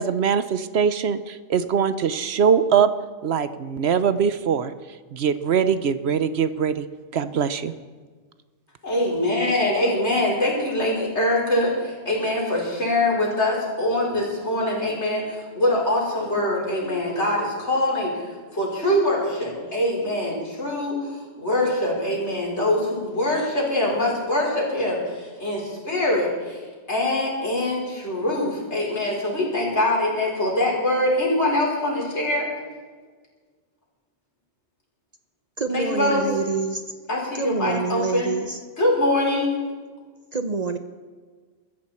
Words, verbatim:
a manifestation is going to show up like never before. Get ready, get ready, get ready. God bless you. Amen. Amen. Thank you, Lady Erica. Amen. For sharing with us on this morning. Amen. What an awesome word. Amen. God is calling for true worship. Amen. True worship. Amen. Those who worship him must worship him in spirit and in truth. Amen. So we thank God, amen, for that word. Anyone else want to share? Good morning, ladies. I see your mic open. Ladies. Good morning. Good morning.